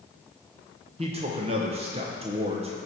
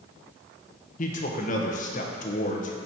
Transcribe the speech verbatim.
He took another step towards her.